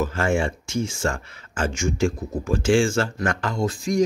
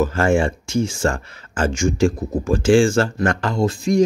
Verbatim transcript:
haya tisa, ajute kukupoteza na ahofie